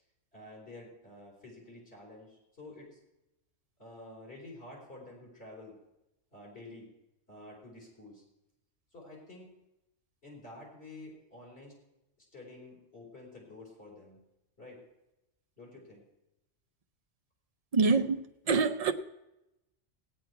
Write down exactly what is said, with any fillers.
and they are uh, physically challenged. So it's uh, really hard for them to travel uh, daily uh, to the schools. So I think in that way, online st- studying opens the doors for them, right? Don't you think? Yeah.